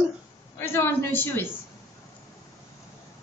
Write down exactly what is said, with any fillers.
Where's the one's new shoes?